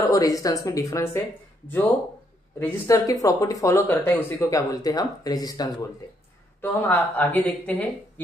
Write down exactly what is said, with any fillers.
और रेजिस्टेंस में डिफरेंस है। जो रेजिस्टर की प्रॉपर्टी फॉलो करता है उसी को क्या बोलते हैं हम, रेजिस्टेंस बोलते हैं। तो हम आ, आगे देखते हैं